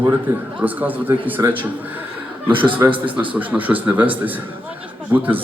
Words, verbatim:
Говорити, розказувати якісь речі, на щось вестись, на щось не вестись, бути